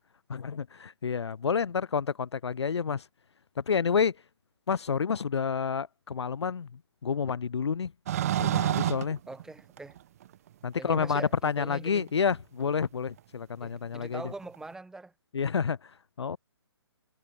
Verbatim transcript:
Iya, boleh ntar kontak-kontak lagi aja Mas. Tapi anyway, Mas, sorry Mas sudah kemalaman. Gue mau mandi dulu nih. Mandi soalnya. Oke, oke. Nanti kalau memang ya, ada pertanyaan lagi, gini. Iya, boleh, boleh. Silakan tanya-tanya lagi. Tahu gue mau kemana ntar. Iya. Oh.